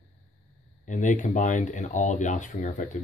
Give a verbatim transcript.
and they combined and all of the offspring are affected